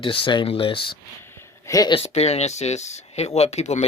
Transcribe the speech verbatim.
the same list. Hit experiences, hit what people may